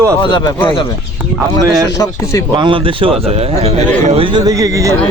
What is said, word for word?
পাওয়া যাবে পাওয়া যাবে বাংলাদেশেও আছে ওই যে দেখে কি